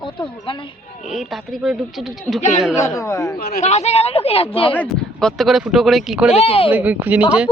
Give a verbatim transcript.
কত মানে এই তাড়াতাড়ি করে ঢুকছে ঢুকে গেল কাছে গেল ঢুকে যাচ্ছে কত করে ফুটো করে কি করে দেখি খুঁজে নিচে